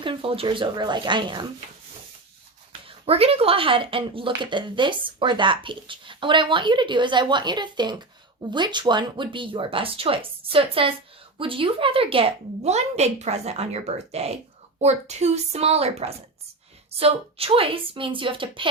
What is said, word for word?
You can fold yours over like I am. We're going to go ahead and look at the this or that page. And what I want you to do is I want you to think which one would be your best choice. So it says, would you rather get one big present on your birthday or two smaller presents? So choice means you have to pick